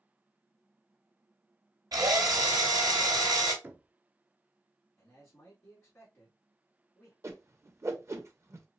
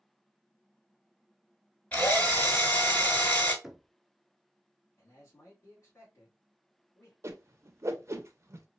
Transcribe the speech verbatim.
And as might be expected, we...